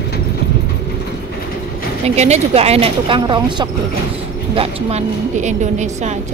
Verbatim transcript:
Yang kene juga enak tukang rongsok loh guys, nggak cuman di Indonesia aja.